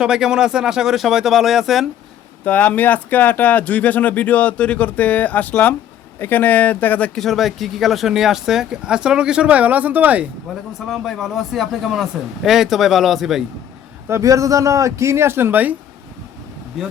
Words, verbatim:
সবাই কেমন আছেন? আশা করি সবাই তো ভালোই আছেন। তো আমি আজকে একটা জুই ফ্যাশনের ভিডিও তৈরি করতে আসলাম। এখানে দেখা যাক কিশোর ভাই কি কি কালেকশন নিয়ে আসছে। আসসালামু কিশোর ভাই, ভালো আছেন তো ভাই? ওয়ালাইকুম সালাম ভাই, ভালো আছি। আপনি কেমন আছেন? এই তো ভাই ভালো আছি ভাই। তো ভিউয়ারদের জন্য কি নিয়ে আসলেন ভাই?